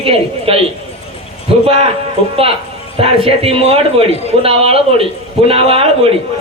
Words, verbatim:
કઈ ફૂફા ફૂફા તાર શેતી mode body પુનાવાળ body પુનાવાળ body